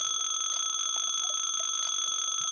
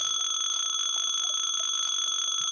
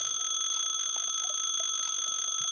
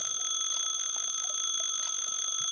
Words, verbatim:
(no speech)